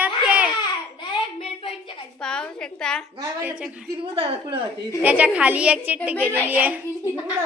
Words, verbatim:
पाहू शकता त्याच्या खाली एक चिठ्ठी गेलेली आहे.